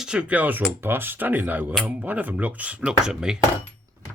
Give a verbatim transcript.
Two girls walked past, standing they were, and one of them looked looked at me.